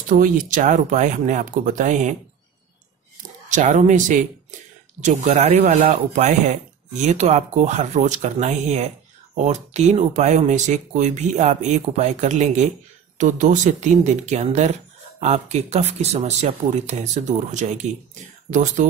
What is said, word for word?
तो ये चार उपाय हमने आपको बताए हैं। चारों में से जो गरारे वाला उपाय है ये तो आपको हर रोज करना ही है, और तीन उपायों में से कोई भी आप एक उपाय कर लेंगे तो दो से तीन दिन के अंदर आपके कफ की समस्या पूरी तरह से दूर हो जाएगी। दोस्तों